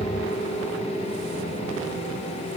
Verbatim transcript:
(no speech)